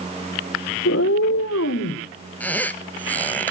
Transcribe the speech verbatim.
Woo!